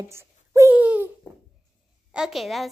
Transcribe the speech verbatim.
Whee! Okay, that was